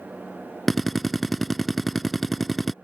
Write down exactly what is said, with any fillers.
(no speech)